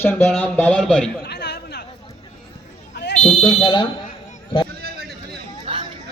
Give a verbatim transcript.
বনাম বাবার বাড়ি। সুন্দর খেলা।